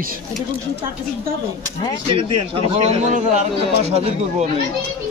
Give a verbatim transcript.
এটা কোন টাকা দিতে হবে? হ্যাঁ টাকা দেন। আমার মনে হয় আরেকটা পাঁচ হাজার করব আমি।